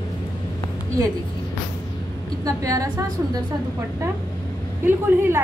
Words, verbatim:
ये देखिए कितना प्यारा सा सुंदर सा दुपट्टा, बिल्कुल ही